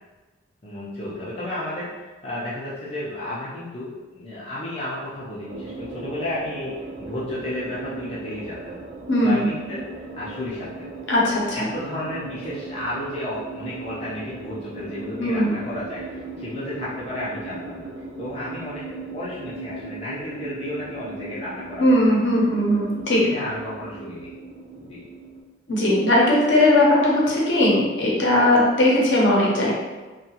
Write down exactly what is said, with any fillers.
এবং চলতে হবে। তবে আমাদের আ দেখা যাচ্ছে যে আমরা কিন্তু আ আমি আমার কথা বলি বিশেষ করে ছোটবেলায় আমি ভোজ্য তেলের ব্যাপার দুই টা তেলই জানতাম। হুম। সয়াবিন তেল আর সরিষার তেল। আচ্ছা, আচ্ছা। এত ধরনের বিশেষ আরো যে অ অনেক অল্টারনেটিভ ভোজ্য তেল যেগুলো দিয়ে হুম। রান্না করা যায়, সেগুলো যে থাকতে পারে আমি জানতাম না। তো আমি অনেক পরে শুনেছি আসলে নারিকেল তেল দিয়েও নাকি অনেক জায়গায় রান্না করা হুম, হয়ে থাকে। হুম, হুম, হুম। ঠিক। এটা আমি কখনো শুনিনি। জি। জি, নারিকেল তেলের ব্যাপারটা হচ্ছে কি, এটা দেখেছি আমি অনেক জায়গায়।